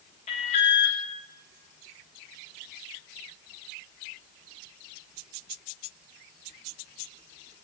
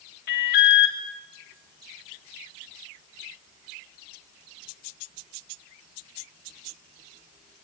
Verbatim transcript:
(no speech)